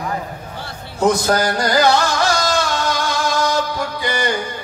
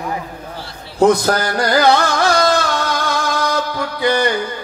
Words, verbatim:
हुसैन आपके